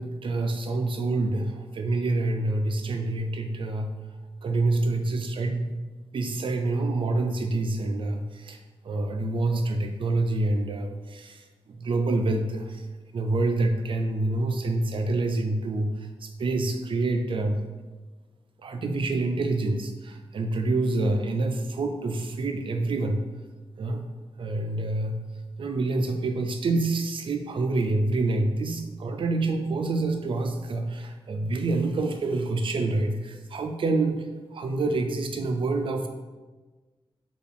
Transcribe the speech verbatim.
It uh, sounds old, familiar, and uh, distant, yet it uh, continues to exist right beside you know modern cities and uh, uh, advanced technology and uh, global wealth. In a world that can you know send satellites into space, create uh, artificial intelligence, and produce uh, enough food to feed everyone. uh, and uh, you know, millions of people still sleep hungry every night. This contradiction forces us to ask uh, a very uncomfortable question, right? How can hunger exist in a world of